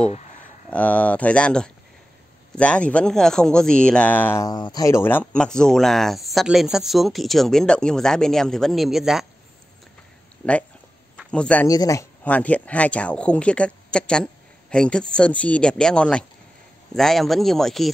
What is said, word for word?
uh, thời gian rồi. Giá thì vẫn không có gì là thay đổi lắm. Mặc dù là sắt lên sắt xuống, thị trường biến động, nhưng mà giá bên em thì vẫn niêm yết giá. Đấy, một dàn như thế này, hoàn thiện, hai chảo khung khiết các chắc chắn, hình thức sơn si đẹp đẽ ngon lành. Giá em vẫn như mọi khi.